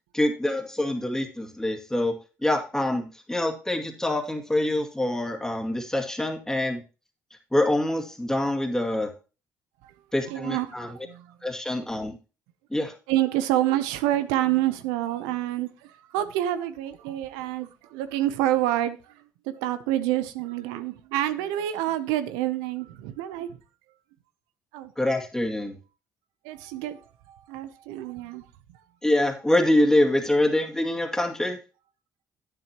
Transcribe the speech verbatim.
cook that so deliciously. So yeah, um, you know, thank you talking for you for um this session, and we're almost done with the fifteen minute, Yeah. um, minute session. Um, yeah, Thank you so much for your time as well, and hope you have a great day. And looking forward to talk with you soon again. And by the way, uh, good evening. Bye bye. Oh, good afternoon. it's good afternoon. Yeah. Yeah, where do you live? It's already evening in your country.